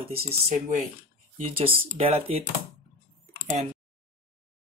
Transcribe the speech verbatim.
This is same way. You just delete it and